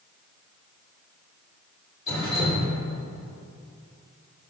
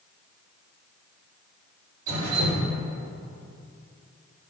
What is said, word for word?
(no speech)